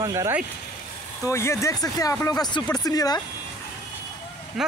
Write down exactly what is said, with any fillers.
Right. तो ये देख सकते हैं आप लोगों का सुपर सीनियर है ना,